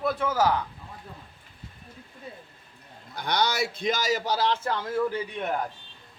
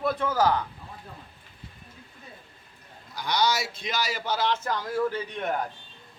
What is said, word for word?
বলছো দা হ্যাঁ খেয়া এপারে আসছে আমিও রেডি হয়ে আছি